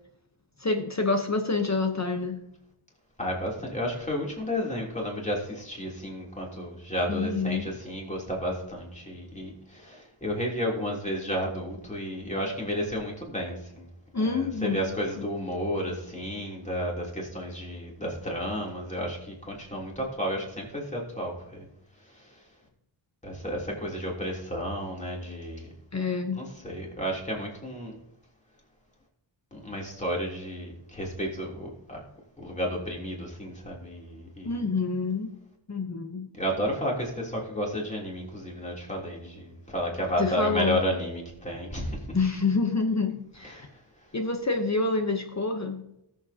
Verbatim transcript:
Você, você gosta bastante de Avatar, né? Ah, é bastante. Eu acho que foi o último desenho que eu lembro de assistir, assim, enquanto já adolescente, Uhum. assim, e gostar bastante. E eu revi algumas vezes já adulto e eu acho que envelheceu muito bem, assim. É, você vê as Uhum. coisas do humor, assim, da- das questões de, das tramas, eu acho que continua muito atual. Eu acho que sempre vai ser atual, porque essa, essa coisa de opressão, né, de... É, Não sei, eu acho que é muito um- uma história de que respeita o, a- o lugar do oprimido, assim, sabe? E, e uhum. Uhum. eu adoro falar com esse pessoal que gosta de anime, inclusive, né? Eu te falei de falar que Você Avatar é o melhor falou. anime que tem. E você viu a Lenda de Korra?